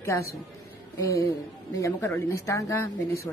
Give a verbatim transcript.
Caso, eh, me llamo Carolina Estanga, Venezuela.